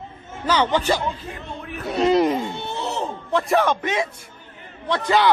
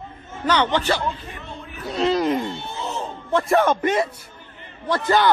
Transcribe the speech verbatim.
Now, watch out. Mm. Watch out, bitch. Watch out.